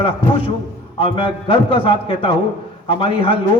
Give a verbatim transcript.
बड़ा खुश हूँ और मैं गर्व के साथ कहता हूँ हमारी यहाँ लोग